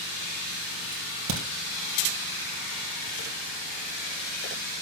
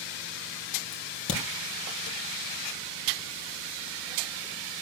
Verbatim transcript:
(no speech)